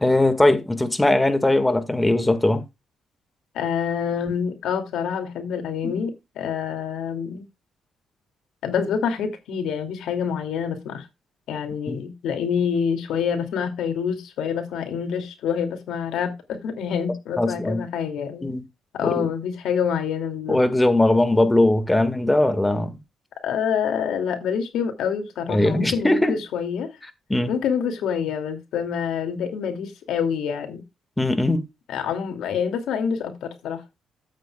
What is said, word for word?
آه طيب انت بتسمعي اغاني طيب ولا بتعملي ايه بالظبط بقى؟ أم، اه بصراحة بحب الأغاني. أم، بس بسمع حاجات كتير، يعني مفيش حاجة معينة بسمعها. يعني تلاقيني شوية بسمع فيروز، شوية بسمع انجلش، شوية بسمع راب يعني بسمع اصلا. كذا حاجة يعني. مم. اه مفيش حاجة معينة بالظبط. ويجز ومروان بابلو وكلام من ده ولا؟ أه لا، ماليش فيهم قوي بصراحة. يعني ممكن ويجز شوية. مم. ممكن ويجز شوية، بس ما الباقي ماليش قوي يعني. مم. مم. عموم يعني بسمع انجلش أكتر صراحة.